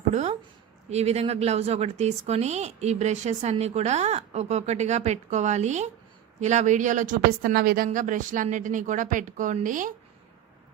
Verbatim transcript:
ఇప్పుడు ఈ విధంగా గ్లౌజ్ ఒకటి తీసుకొని ఈ బ్రషెస్ అన్నీ కూడా ఒక్కొక్కటిగా పెట్టుకోవాలి. ఇలా వీడియోలో చూపిస్తున్న విధంగా బ్రష్లన్నిటినీ కూడా పెట్టుకోండి.